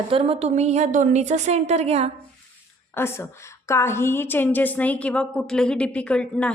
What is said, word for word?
तर मग तुम्ही ह्या दोन्हीचं सेंटर घ्या. असं काहीही चेंजेस नाही किंवा कुठलंही डिफिकल्ट नाही.